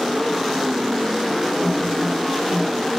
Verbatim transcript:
(no speech)